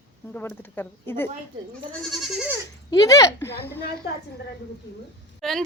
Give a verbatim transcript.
இங்கே படுத்துட்டு இருக்கிறது இது இது